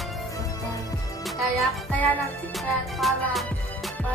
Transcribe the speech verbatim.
Kaya, kaya natin, kaya para